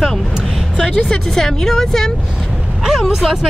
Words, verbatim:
So, so I just said to Sam, you know what, Sam? I almost lost my